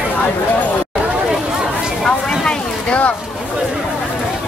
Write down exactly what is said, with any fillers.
เอาไว้ให้อยู่เด้อ